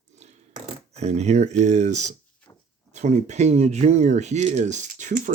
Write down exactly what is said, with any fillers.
And here is Tony Pena Junior He is two for